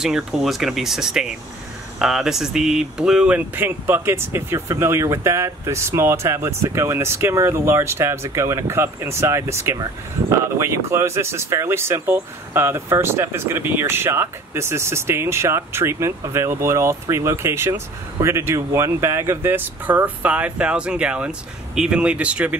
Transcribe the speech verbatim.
using your pool is going to be Sustain. Uh, this is the blue and pink buckets, if you're familiar with that. The small tablets that go in the skimmer, the large tabs that go in a cup inside the skimmer. Uh, the way you close this is fairly simple. Uh, the first step is going to be your shock. This is Sustain shock treatment, available at all three locations. We're going to do one bag of this per five thousand gallons, evenly distributed